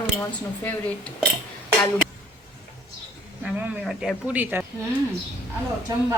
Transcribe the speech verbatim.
મોન્સનું favourite આલુ મારી mummy અત્યારે પૂરી થાય. હમ હાલો જમવા.